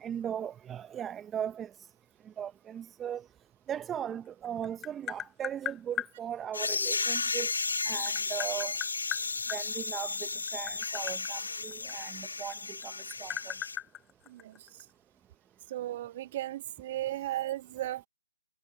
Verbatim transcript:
endo yeah endorphins endorphins uh, that's all. Also laughter is good for our relationship, and uh, when we laugh with friends, our family, and the bond becomes stronger. Yes. So we can say has. Uh,